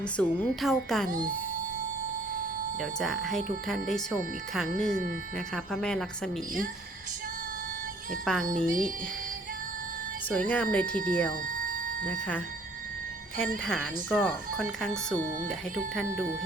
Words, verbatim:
สูงเท่ากันเดี๋ยวจะให้ทุกท่านได้ชมอีกครั้งหนึ่งนะคะพระแม่ลักษมีในปางนี้สวยงามเลยทีเดียวนะคะแท่นฐานก็ค่อนข้างสูงเดี๋ยวให้ทุกท่านดู